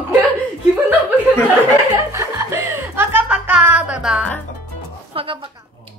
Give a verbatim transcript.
기분 나쁘게 말해. 빠까빠까 나다. 빠까빠까.